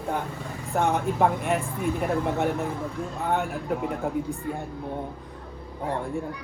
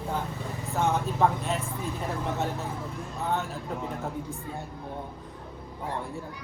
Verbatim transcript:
ta sa ibang S T, hindi ka na gumagala ng maguan, ano pinaka-bibisihan mo. Oh, yun ang